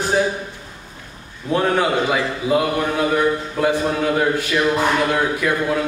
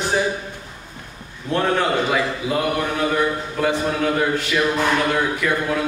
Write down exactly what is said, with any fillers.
said? One another, like love one another, bless one another, share with one another, care for one another.